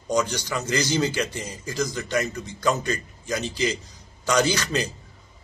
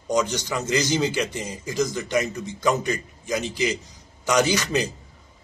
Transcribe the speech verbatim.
और जिस तरह अंग्रेजी में कहते हैं it is the time to be counted, यानी कि तारीख में